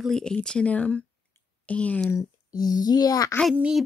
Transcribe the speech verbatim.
H and M, and yeah, I need